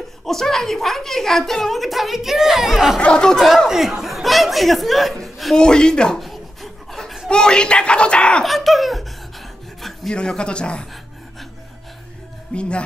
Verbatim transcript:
我说让你旁邊㗎，得啦，我個頭已經嚟加多謝，哎，這個是無言的，無言的加多謝，反對，見到有加多謝，みんな